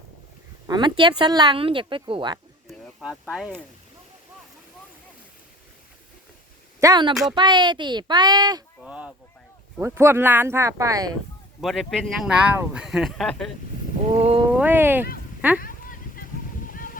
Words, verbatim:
มันเจ็บสันหลังมันอยากไปกวดพาไปเจ้าน่ะบ่ไปติไปโอ้ยพวกหลานพาไปบ่ได้เป็นยังดาวโอ้ยฮะ